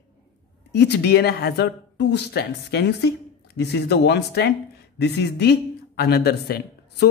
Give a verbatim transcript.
Each D N A has a two strands. Can you see? This is the one strand. This is the another strand. So